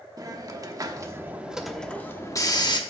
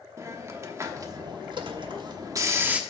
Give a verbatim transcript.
(no speech)